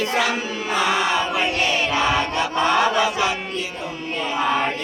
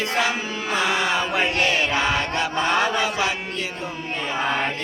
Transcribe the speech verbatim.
ಸಂಗೀತುಂಗೆ ಹಾಡಿ